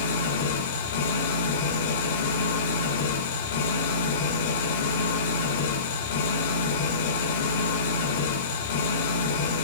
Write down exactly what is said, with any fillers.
(no speech)